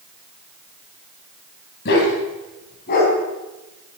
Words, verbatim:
(no speech)